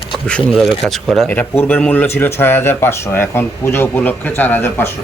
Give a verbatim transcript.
খুব সুন্দরভাবে কাজ করা। এটা পূর্বের মূল্য ছিল ছয় হাজার পাঁচশো, এখন পুজো উপলক্ষে চার হাজার পাঁচশো।